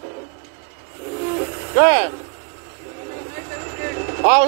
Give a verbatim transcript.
Go ahead.